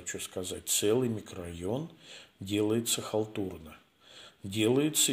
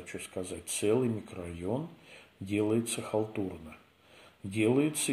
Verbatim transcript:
Хочу сказать, целый микрорайон делается халтурно. Делается